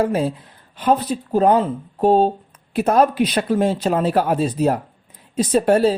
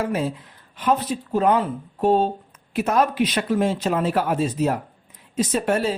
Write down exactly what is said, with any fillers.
ने हफ्ज़ कुरान को किताब की शक्ल में चलाने का आदेश दिया। इससे पहले